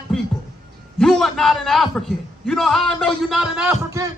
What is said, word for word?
people. You are not an African. You know how I know you're not an African?